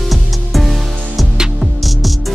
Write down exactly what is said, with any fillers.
(no speech)